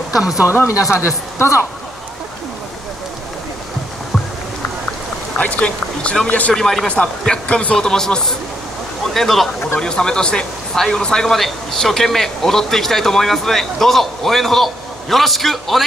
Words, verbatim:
カムソーの皆さんです。どうぞ。愛知県一宮市より参りました白カムソーと申します。本年度の踊り納めとして最後の最後まで一生懸命踊っていきたいと思いますので、どうぞ応援のほどよろしくお願いします。